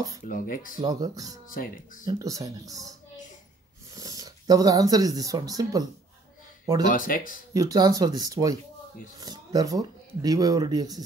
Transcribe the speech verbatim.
log x log x sin x into sin x. Therefore, the answer is this one. Simple. What is cos it? X. You transfer this to y. Yes. Therefore, dy over dx is